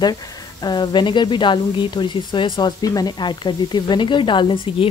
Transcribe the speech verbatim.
Vinegar भी डालूंगी, थोड़ी सी सोया सॉस भी मैंने ऐड कर दी थी। विनेगर डालने से ये